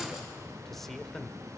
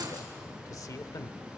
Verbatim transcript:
Kesian.